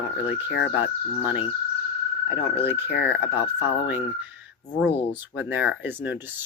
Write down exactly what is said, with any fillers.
I don't really care about money. I don't really care about following rules when there is no